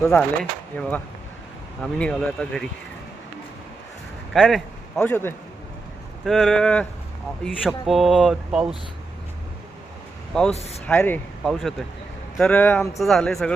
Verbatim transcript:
तो झालंय हे बघा, आम्ही निघालो आता घरी. काय रे पाऊस येतोय तर ही शपथ पाऊस पाऊस हाय रे, पाऊस येतोय. तर आमचं झालंय सगळं